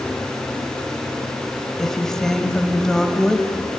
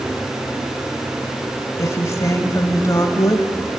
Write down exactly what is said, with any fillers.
If you say from the dogwood,